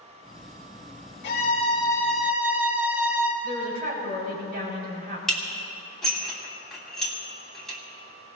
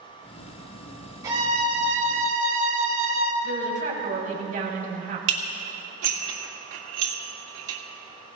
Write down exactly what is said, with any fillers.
There is a trapdoor leading down into the house.